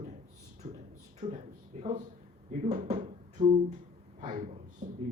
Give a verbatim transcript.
two times, two times, two times, because we do two pi volts.